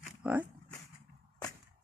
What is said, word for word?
What?